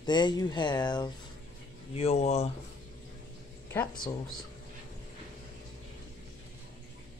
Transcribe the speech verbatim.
there you have your capsules.